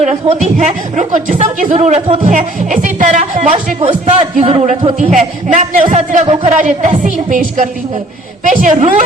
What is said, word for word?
जरूरत होती है, रूह को जिस्म की जरूरत होती है, इसी तरह माशरे को उस्ताद की जरूरत होती है। मैं अपने उस्ताद को खराज तहसीन पेश करती हूँ। पेश रूह